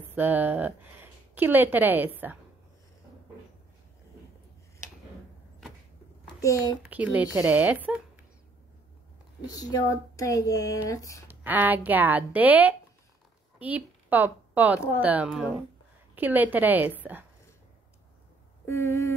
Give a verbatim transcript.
essa. Que letra é essa? De, que letra é essa? J. H de hipopótamo. Que letra é essa? Hum.